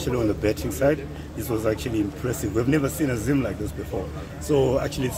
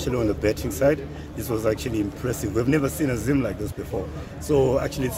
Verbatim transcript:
Actually, on the betting side, this was actually impressive. We've never seen a Zim like this before. So actually, it's